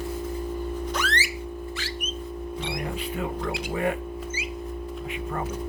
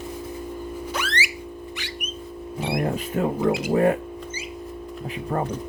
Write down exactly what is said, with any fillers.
Oh yeah, it's still real wet. I should probably